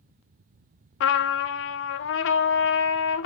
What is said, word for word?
(no speech)